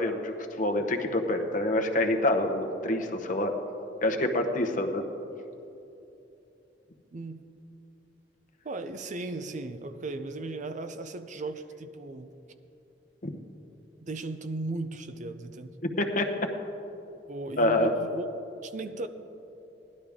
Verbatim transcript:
de futebol entre equipa perto, também vai ficar irritado, triste, ou sei lá. Eu acho que é parte disso, tá? Hum. Pá, sim, sim, ok, mas imagina, há, há certos jogos que tipo deixam-te muito chateado, entende? Ou, e, Ah, ou- ou- nem ta-